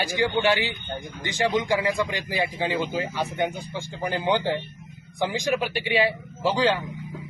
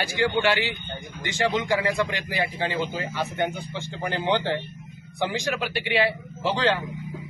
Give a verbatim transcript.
राजकीय पुढारी दिशाभूल करण्याचा प्रयत्न या ठिकाणी होतोय असं त्यांचं स्पष्टपणे मत आहे. संमिश्र प्रतिक्रिया आहे, बघूया